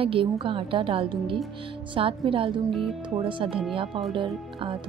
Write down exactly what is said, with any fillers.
गेहूं का आटा डाल दूंगी, साथ में डाल दूंगी थोड़ा सा धनिया पाउडर,